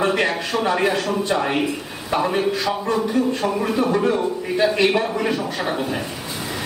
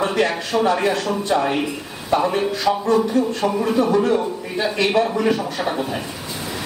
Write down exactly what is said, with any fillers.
যদি একশো নারী আসন চাই তাহলে সংগঠিত সংগঠিত হলেও এটা এইবার হলে সমস্যাটা কোথায়?